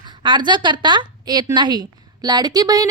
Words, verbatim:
अर्ज करता येत नाही. लाडकी बहीण